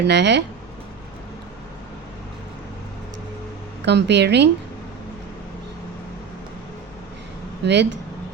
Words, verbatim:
करना है comparing with